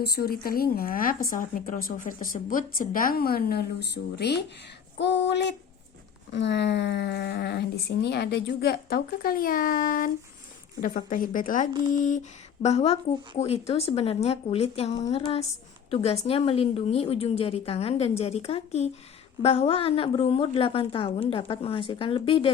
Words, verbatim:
Menelusuri telinga, pesawat microsouver tersebut sedang menelusuri kulit. Nah, di sini ada juga, tahukah kalian? Ada fakta hebat lagi, bahwa kuku itu sebenarnya kulit yang mengeras. Tugasnya melindungi ujung jari tangan dan jari kaki. Bahwa anak berumur delapan tahun dapat menghasilkan lebih dari